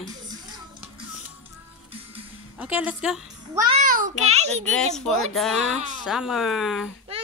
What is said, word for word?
Okay, let's go. Wow, Kelly did the dress for the summer.